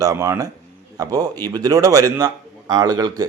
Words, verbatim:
ഡാമാണ്. അപ്പോൾ ഇതിലൂടെ വരുന്ന ആളുകൾക്ക്